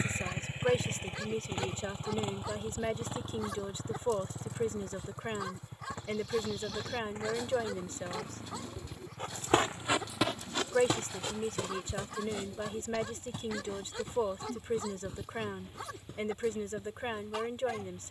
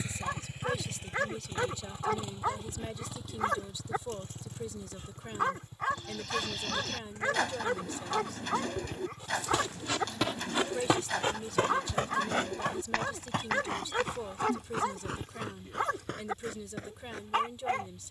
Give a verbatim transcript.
exercise graciously committed each afternoon by His Majesty King George the Fourth to prisoners of the Crown, and the prisoners of the Crown were enjoying themselves. Graciously committed each afternoon by His Majesty King George the Fourth to prisoners of the Crown, and the prisoners of the Crown were enjoying themselves.